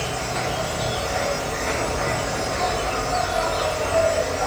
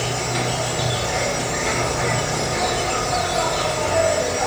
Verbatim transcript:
(no speech)